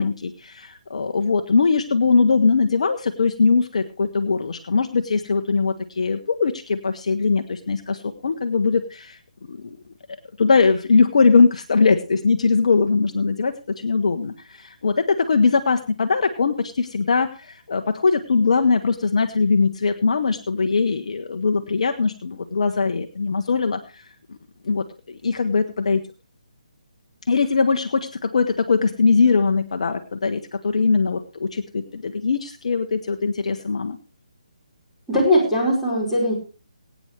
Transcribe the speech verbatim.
маленький. Э, Вот. Ну и чтобы он удобно надевался, то есть не узкое какое-то горлышко. Может быть, если вот у него такие пуговички по всей длине, то есть наискосок, он как бы будет м, э, туда легко ребенка вставлять, то есть не через голову нужно надевать, это очень удобно. Вот, это такой безопасный подарок, он почти всегда э, подходит. Тут главное просто знать любимый цвет мамы, чтобы ей э, было приятно, чтобы вот глаза ей это не мозолило. М, Вот, и как бы это подойдет. Или тебе больше хочется какой-то такой кастомизированный подарок подарить, который именно вот учитывает педагогические вот эти вот интересы мамы? Да нет, я на самом деле